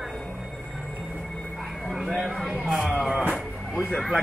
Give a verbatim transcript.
Uh, what is it? Black